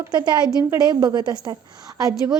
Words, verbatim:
फक्त त्या आजींकडे बघत असतात. आजी बोल